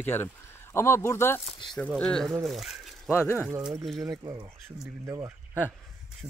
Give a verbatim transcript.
çekerim. Ama burada işte bak bunlarda e, da var. Var değil mi? Burada gözenekler var. Şunun dibinde var. Heh.